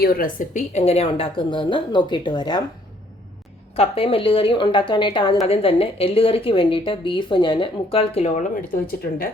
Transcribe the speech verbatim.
ഈ ഒരു റെസിപ്പി എങ്ങനെയാണ് ഉണ്ടാക്കുന്നതെന്ന് നോക്കിയിട്ട് വരാം. കപ്പയും എല്ലുകറിയും ഉണ്ടാക്കാനായിട്ട് ആദ്യം ആദ്യം തന്നെ എല്ലുകറിക്ക് വേണ്ടിയിട്ട് ബീഫ് ഞാൻ മുക്കാൽ കിലോളം എടുത്തു വെച്ചിട്ടുണ്ട്.